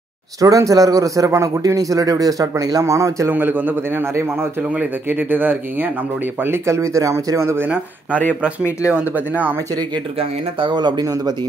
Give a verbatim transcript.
Students எல்லாருக்கும் ஒரு சிறப்பான குட் ஈவினிங் சொல்லிட்டு வீடியோ ஸ்டார்ட் பண்ணிக்கலாம். மாணவ செல்வங்களுக்கு வந்து பார்த்தீங்கன்னா நிறைய மாணவ செல்வங்கள் இதை கேட்டுகிட்டே தான் இருக்கீங்க. நம்மளுடைய பள்ளி கல்வித்துறை அமைச்சரே வந்து பார்த்தீங்கன்னா நிறைய ப்ரெஸ் மீட்லேயே வந்து பார்த்தீங்கன்னா அமைச்சரே கேட்டிருக்காங்க. என்ன தகவல் அப்படின்னு வந்து பார்த்தீங்கன்னா